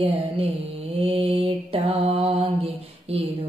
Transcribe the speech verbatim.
ಟಾಂಗಿ ಇದು